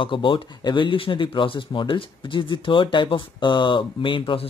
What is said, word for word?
talk about evolutionary process models, which is the third type of uh, main process